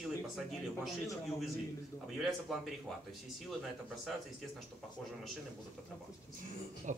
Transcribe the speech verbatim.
Силы посадили в машину и увезли. Объявляется план перехвата. То есть все силы на это бросаются, естественно, что похожие машины будут отрабатывать.